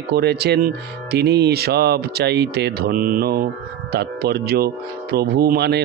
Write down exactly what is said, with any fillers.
করেছেন তিনি সব চাইতে ধন্য। তাৎপর্য, প্রভু মানে